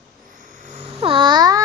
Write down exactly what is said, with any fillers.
(no speech)